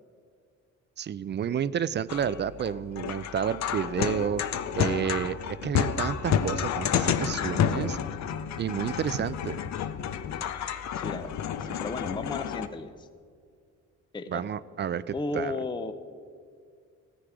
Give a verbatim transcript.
Sí, muy, muy interesante, la verdad, pues me gustaba ver videos, eh, es que había tantas cosas, tantas situaciones, y muy interesante. Sí, la verdad que sí. Pero bueno, vamos a la siguiente, Elías. Ok. Vamos a ver qué tal. Oh,